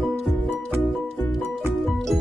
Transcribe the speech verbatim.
(no speech)